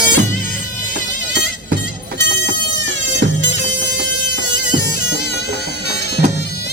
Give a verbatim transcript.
(no speech)